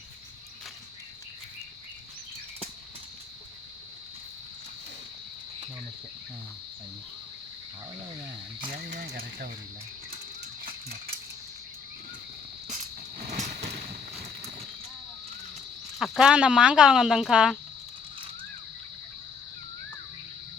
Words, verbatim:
அவ்வளோதான் ஏன் கரெக்டாக வரும்ல அக்கா அந்த மாங்காய் வாங்க வந்தோங்க்கா